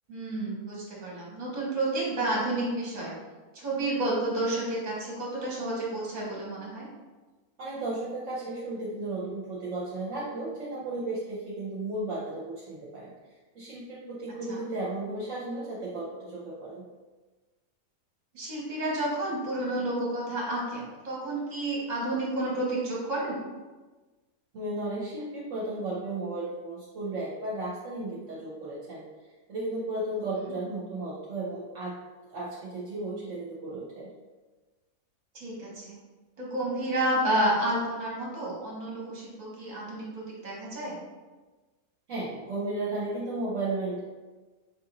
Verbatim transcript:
হুম, বুঝতে পারলাম। নতুন প্রতীক বা আধুনিক বিষয় ছবির গল্প দর্শকের কাছে কতটা সহজে পৌঁছায় বলে মনে হয়? অনেক দর্শকের কাছে শুরুতে কিন্তু নতুন প্রতীক অচেনা লাগলেও চেনা পরিবেশ দেখে কিন্তু মূল বার্তাটা বুঝে নিতে পারেন। তো শিল্পীর প্রতীকগুলো আচ্ছা। কিন্তু এমনভাবে সাজানো যাতে গল্পটা চোখে পড়ে। শিল্পীরা যখন পুরনো লোককথা আঁকেন, তখন কি আধুনিক কোনো প্রতীক যোগ করেন? কিন্তু অনেক শিল্পী পুরাতন গল্পে মোবাইল ফোন, স্কুল ব্যাগ বা রাস্তার ইঙ্গিতটা যোগ করেছেন। এতে কিন্তু পুরাতন হুম, গল্পটার নতুন অর্থ এবং আজ আজকে যে জীবন সেটা কিন্তু গড়ে ওঠে। ঠিক আছে। তো গম্ভীরা বা আলপনার মতো অন্য লোকশিল্প কি আধুনিক প্রতীক দেখা যায়? হ্যাঁ, গম্ভীরার গানে কিন্তু মোবাইল বা